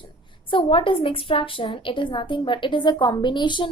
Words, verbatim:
So what is mixed fraction? It is nothing but it is a combination